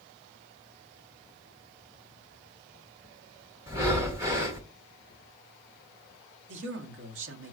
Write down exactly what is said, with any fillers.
The Huron girl shall make